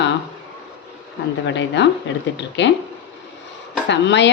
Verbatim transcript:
அந்த வடை தான் எடுத்துகிட்ருக்கேன். செம்மையாக